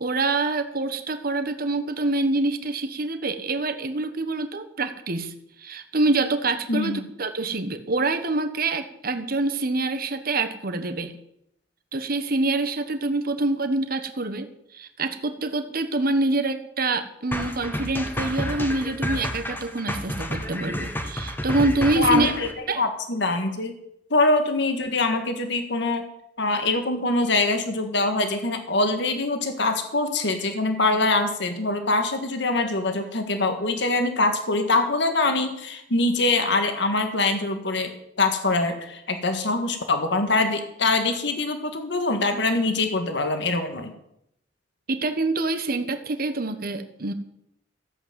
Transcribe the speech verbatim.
ওরা কোর্সটা করাবে, তোমাকে তো মেন জিনিসটা শিখিয়ে দেবে। এবার এগুলো কি বলতো, প্র্যাকটিস। তুমি যত কাজ করবে হুম। তুমি তত শিখবে। ওরাই তোমাকে এক- একজন সিনিয়রের সাথে অ্যাড করে দেবে। তো সেই সিনিয়রের সাথে তুমি প্রথম কদিন কাজ করবে। কাজ করতে করতে তোমার নিজের একটা কনফিডেন্ট তৈরি হবে, এবং নিজে তুমি একা একা তখন আস্তে আস্তে করতে পারবে। তখন তুমি তো আমি সিনিয়র। তো এটাই ভাবছিলাম যে ধরো তুমি যদি আমাকে যদি কোনো আহ, এরকম কোনো জায়গায় সুযোগ দেওয়া হয় যেখানে অলরেডি হচ্ছে কাজ করছে, যেখানে পার্লার আছে, ধরো তার সাথে যদি আমার যোগাযোগ থাকে বা ওই জায়গায় আমি কাজ করি, তাহলে না আমি নিজে আর আমার ক্লায়েন্টের উপরে কাজ করার একটা সাহস পাবো, কারণ তারা দে- তারা দেখিয়ে দিল প্রথম প্রথম, তারপরে আমি নিজেই করতে পারলাম, এরকম নয়। এটা কিন্তু ওই সেন্টার থেকেই তোমাকে